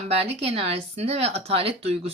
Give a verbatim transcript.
tembellik enerjisinde ve atalet duygusu